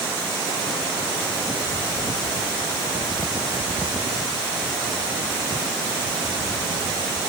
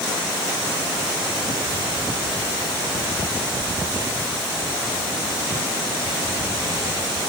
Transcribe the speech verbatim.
(no speech)